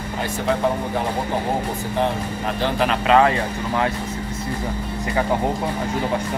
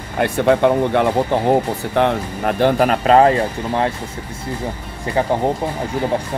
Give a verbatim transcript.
Aí você vai para um lugar, lavou tua roupa, você tá nadando, tá na praia, tudo mais, você precisa secar tua roupa, ajuda bastante.